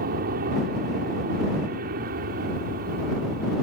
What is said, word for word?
(no speech)